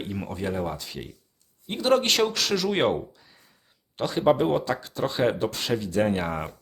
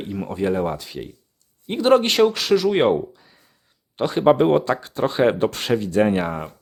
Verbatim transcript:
im o wiele łatwiej. Ich drogi się ukrzyżują. To chyba było tak trochę do przewidzenia.